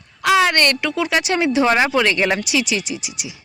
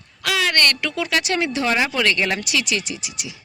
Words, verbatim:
আরে টুকুর কাছে আমি ধরা পড়ে গেলাম, ছি ছি ছি ছি ছি।